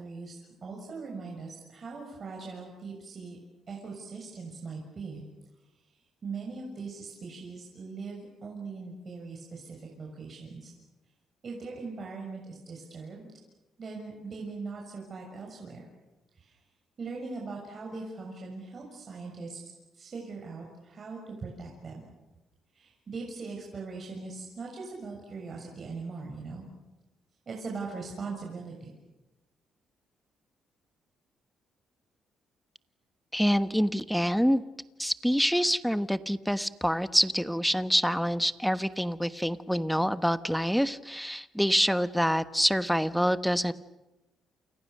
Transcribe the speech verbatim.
Stories also remind us how fragile deep sea ecosystems might be. Many of these species live only in very specific locations. If their environment is disturbed, then they may not survive elsewhere. Learning about how they function helps scientists figure out how to protect them. Deep sea exploration is not just about curiosity anymore, you know, it's about responsibility. And in the end, species from the deepest parts of the ocean challenge everything we think we know about life. They show that survival doesn't